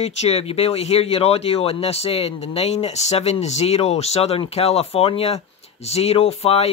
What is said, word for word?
YouTube, you'll be able to hear your audio on this end, nine seven zero Southern California, zero five